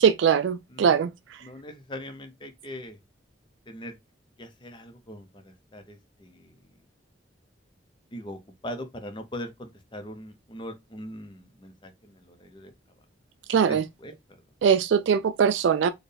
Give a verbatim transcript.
Sí, claro, No claro. no necesariamente hay que tener que hacer algo como para estar, este digo, ocupado para no poder contestar un un hor un mensaje en el horario de trabajo, Claro, es después, perdón. es tu tiempo persona